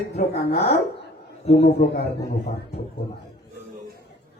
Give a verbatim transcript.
কাঙাল কোনো প্রকার কোনো পার্থক্য নাই।